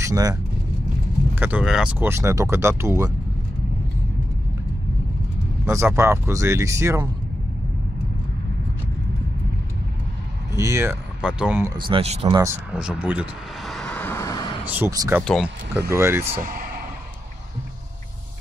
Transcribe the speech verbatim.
роскошная, которая роскошная только до Тулы. На заправку за эликсиром. И потом, значит, у нас уже будет суп с котом, как говорится.